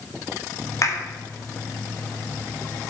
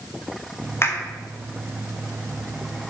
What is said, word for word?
(no speech)